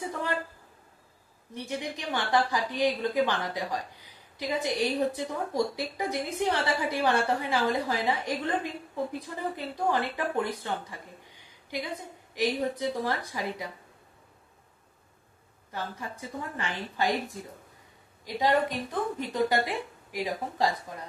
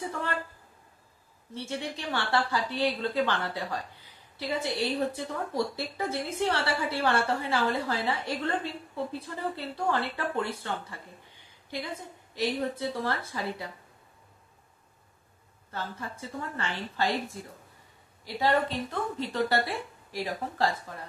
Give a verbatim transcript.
তোমার নিজেদেরকে মাথা খাটিয়ে এগুলোকে বানাতে হয়, ঠিক আছে। এই হচ্ছে তোমার প্রত্যেকটা জিনিসই মাথা খাটিয়ে বানাতে হয়, না হলে হয় না। এগুলোর পিছনেও কিন্তু অনেকটা পরিশ্রম থাকে, ঠিক আছে। এই হচ্ছে তোমার শাড়িটা, দাম থাকছে তোমার নাইন ফাইভ জিরো। এটারও কিন্তু ভিতরটাতে এরকম কাজ করা।